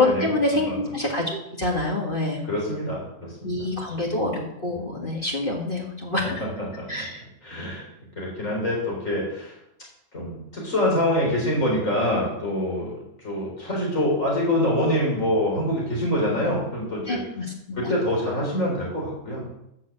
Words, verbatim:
그것 때문에 생긴 사실 가족이잖아요. 예. 그렇습니다. 이 그렇습니다. 관계도 어렵고 네 쉬운 게 없네요 정말. 그렇긴 한데 또 이렇게 좀 특수한 상황에 계신 거니까 또 저 사실 저 아직은 어머님 뭐 한국에 계신 거잖아요. 그럼 또 네 인제 그때 맞습니다. 더 잘하시면 될 것 같고요.